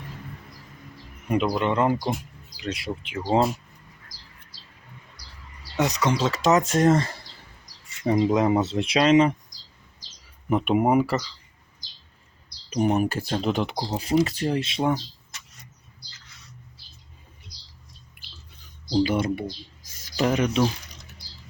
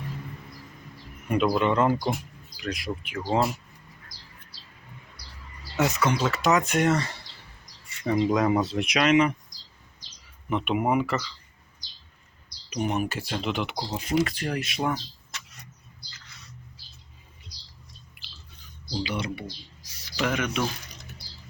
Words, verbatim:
Доброго ранку, прийшов Тігуан. С-комплектація, емблема звичайна, на туманках. Туманки — це додаткова функція йшла. Удар був спереду,